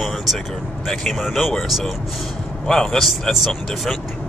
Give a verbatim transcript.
on ticker that came out of nowhere. So, wow, that's that's something different.